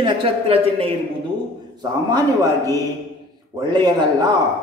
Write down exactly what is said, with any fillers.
ನಕ್ಷತ್ರ ಚಿಹ್ನೆ ಇರುವುದು ಸಾಮಾನ್ಯವಾಗಿ ಒಳ್ಳೆಯದಲ್ಲ.